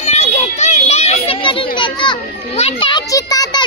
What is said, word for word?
घेतो इंडिया असं करून देतो वाटा चिता